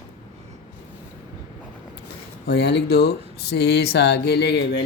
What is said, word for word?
और यहाँ लिख दो शेष आगे ले गए।